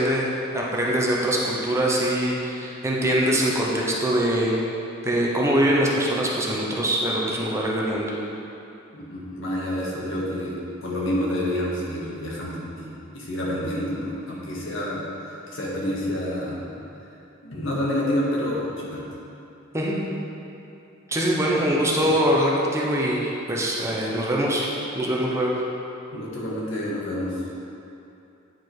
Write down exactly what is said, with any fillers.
aprendes de otras culturas y entiendes el contexto de, de cómo viven las personas pues, en, otros, en otros lugares del mundo. Más allá de eso, creo que por lo mismo deberíamos seguir viajando y, y seguir aprendiendo, ¿no? Aunque sea esa experiencia no tan negativa, pero chocolate. Uh-huh. Sí, sí, bueno, un gusto hablar contigo y pues eh, nos vemos, nos vemos luego. Un gusto realmente, nos vemos.